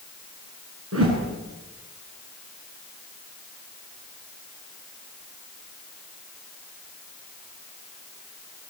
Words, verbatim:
(no speech)